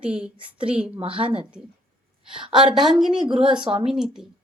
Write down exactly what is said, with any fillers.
ती स्त्री महानती, अर्धांगिनी गृहस्वामिनी ती.